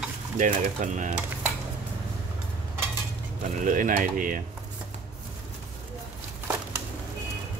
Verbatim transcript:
Đây là cái phần phần lưỡi này thì